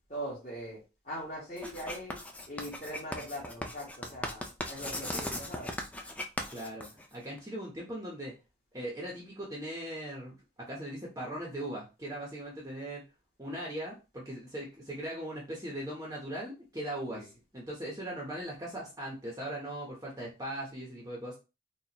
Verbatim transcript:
Dos de... Ah, una sella ahí y tres más de plátano, exacto, o sea, es lo que ¿sabes? Claro. Acá en Chile hubo un tiempo en donde eh, era típico tener, acá se le dice parrones de uva, que era básicamente tener un área, porque se, se crea como una especie de domo natural que da uvas. Sí. Entonces eso era normal en las casas antes, ahora no, por falta de espacio y ese tipo de cosas.